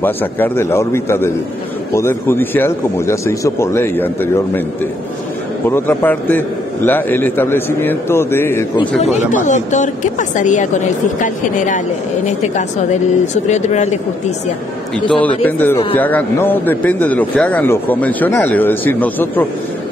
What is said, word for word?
Va a sacar de la órbita del Poder Judicial, como ya se hizo por ley anteriormente. Por otra parte, la, el establecimiento del Consejo de la Magistratura. Doctor, ¿qué pasaría con el fiscal general, en este caso, del Superior Tribunal de Justicia? Y todo depende de lo que hagan, no depende de lo que hagan los convencionales, es decir, nosotros